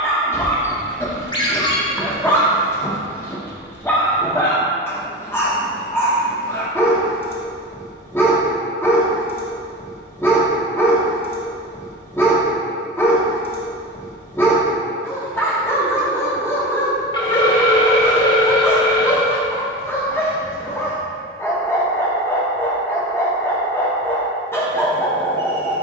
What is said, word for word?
(no speech)